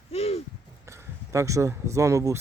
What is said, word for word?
Так що з вами був